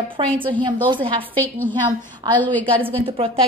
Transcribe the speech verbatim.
praying to him, those that have faith in him. Hallelujah. God is going to protect